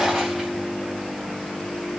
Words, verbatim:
(no speech)